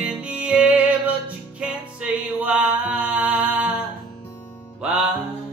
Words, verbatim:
in the air, but you can't say why. Why?